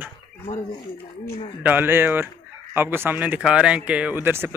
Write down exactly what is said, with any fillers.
डाले और आपको सामने दिखा रहे हैं कि उधर से